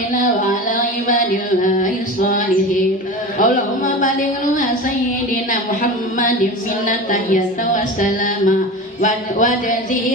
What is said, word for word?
وعلى عباد الله الصالحين اللهم بلغ سيدنا محمد منا التحية والسلام وجزيه